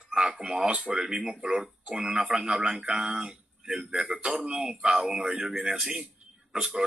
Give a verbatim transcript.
acomodados por el mismo color con una franja blanca el de retorno, cada uno de ellos viene así. Los colores